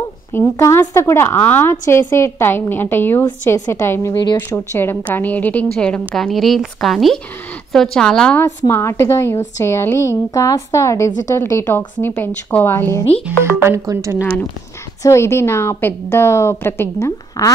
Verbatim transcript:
ఇంకాస్త కూడా ఆ చేసే టైంని అంటే యూస్ చేసే టైంని వీడియో షూట్ చేయడం కానీ ఎడిటింగ్ చేయడం కానీ రీల్స్ కానీ సో చాలా స్మార్ట్గా యూస్ చేయాలి, ఇంకాస్త డిజిటల్ డీటాక్స్ని పెంచుకోవాలి అని అనుకుంటున్నాను. సో ఇది నా పెద్ద ప్రతిజ్ఞ.